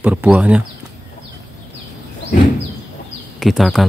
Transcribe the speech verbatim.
berbuahnya. Kita akan